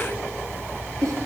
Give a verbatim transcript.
(no speech)